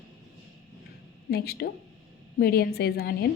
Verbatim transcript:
next medium size onion,